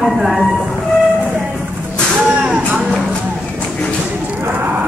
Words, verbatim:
Verdade.